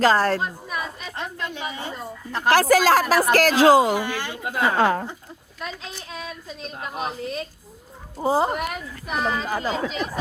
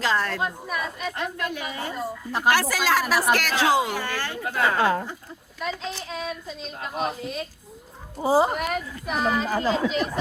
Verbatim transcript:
God. Cancel lahat ng schedule. ten a m sa Nail Kaholics. Oh? twelve sa